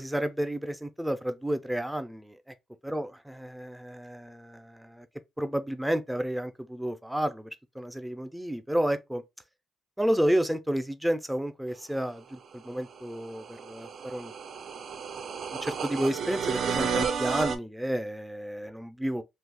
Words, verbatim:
Si sarebbe ripresentata fra due tre anni, ecco, però, ehm, che probabilmente avrei anche potuto farlo per tutta una serie di motivi, però ecco, non lo so, io sento l'esigenza comunque che sia giunto il momento per fare un un certo tipo di esperienze perché son tanti anni che non vivo